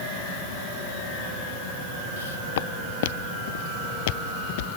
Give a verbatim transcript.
(no speech)